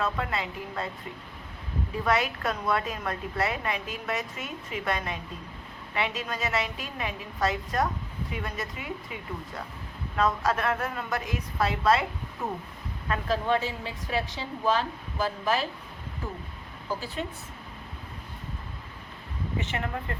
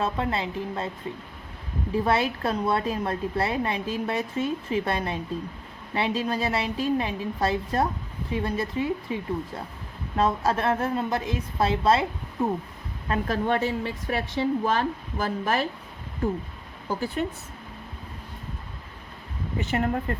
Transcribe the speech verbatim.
upper nineteen by three. Divide, convert and multiply nineteen by three, three by nineteen. nineteen one ja nineteen, nineteen five ja, three one ja three, three two ja. Now another number is five by two and convert in mixed fraction one, one by two. Okay students. Question number fifteen.